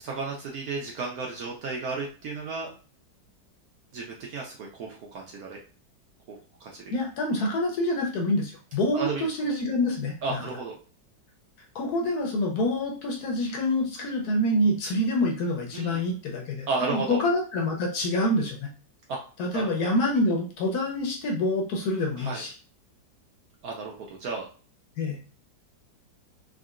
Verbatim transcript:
魚釣りで時間がある状態があるっていうのが自分的にはすごい幸福を感じられ幸福を感じる。いや多分魚釣りじゃなくてもいいんですよ。ぼーっとしてる時間ですね。あ、なるほど。ここではそのぼーっとした時間を作るために釣りでも行くのが一番いいってだけで、あ、なるほど。他だったらまた違うんでしょうね。あ、例えば山にの登山してぼーっとするでもいいし。はい、あ、なるほど。じゃあ、ええ